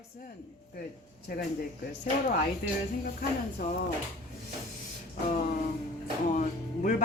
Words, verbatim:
그 제가 이제 그 세월호 아이들 생각하면서 어, 어, 물방